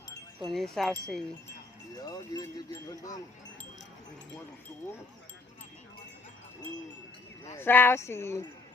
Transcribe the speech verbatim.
ตัวนี้สาวสี่เดี๋ยวยืนยืนเพิ่นเบิ่งหัวสูงสาวสี่